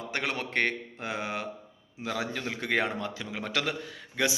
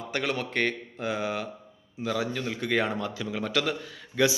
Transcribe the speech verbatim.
വാർത്തകളുമൊക്കെ നിറഞ്ഞു നിൽക്കുകയാണ് മാധ്യമങ്ങൾ. മറ്റൊന്ന്, ഗസ